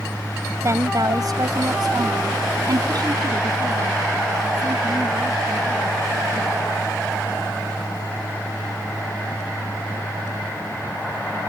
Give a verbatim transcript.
Then Dolly striking up strongly and pushing Kitty before her. Something very